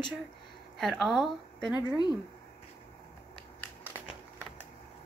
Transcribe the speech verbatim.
had all been a dream.